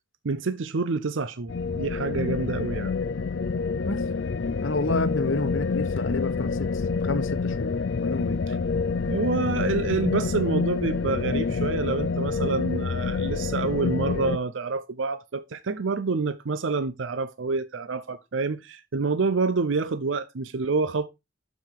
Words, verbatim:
من ست شهور لتسع شهور، دي حاجة جامدة أوي يعني. بس انا والله يا ابني ما بيني وبينك نفسي اقلبها في خمس ست في خمس ست شهور ما بيني وبينك. هو ال ال بس الموضوع بيبقى غريب شوية لو انت مثلا آه، لسه أول مرة تعرفوا بعض، فبتحتاج برضو انك مثلا تعرفها وهي تعرفك، فاهم؟ الموضوع برضو بياخد وقت، مش اللي هو خبط